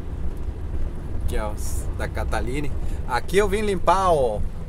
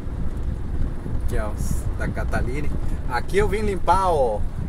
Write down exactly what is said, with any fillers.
Aqui, ó, da Cataline. Aqui eu vim limpar, ó,